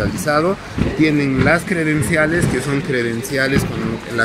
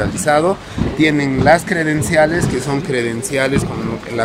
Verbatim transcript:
tienen las credenciales, que son credenciales con la